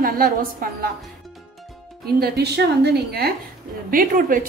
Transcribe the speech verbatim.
நல்லா ரோஸ்ட் பண்ணலாம். இந்த டிஷ்ஷை வந்து நீங்க பீட்ரூட் வச்சு